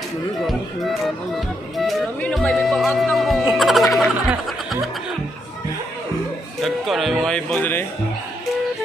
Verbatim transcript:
Lami na may pang-atang mo. Dagko na yung mga ibaw din eh.